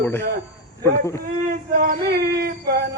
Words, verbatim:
पुढे